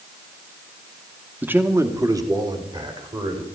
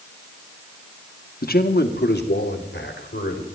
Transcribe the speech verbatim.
The gentleman put his wallet back hurriedly.